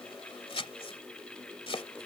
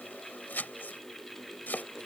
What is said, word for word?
(no speech)